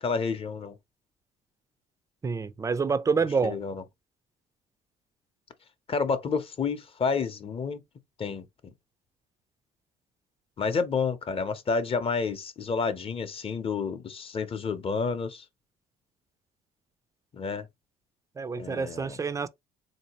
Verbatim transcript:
aquela região, não. Sim, mas Ubatuba é Não achei bom. legal, não. Cara, Ubatuba eu fui faz muito tempo. Mas é bom, cara. É uma cidade já mais isoladinha, assim, do, dos centros urbanos, né? É, o interessante é ir nas